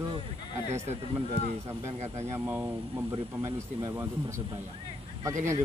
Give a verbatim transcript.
Ada statement dari sampean katanya mau memberi pemain istimewa untuk Persebaya. Pakainya